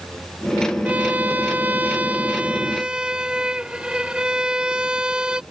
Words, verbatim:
(no speech)